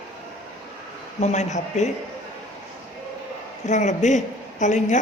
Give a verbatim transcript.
memain H P kurang lebih paling enggak